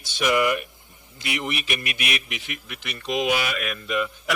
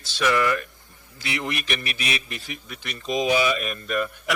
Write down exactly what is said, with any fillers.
It's, uh, the, we can mediate between C O A and uh,